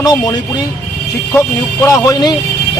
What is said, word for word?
কোনো মণিপুরি শিক্ষক নিয়োগ করা হয়নি।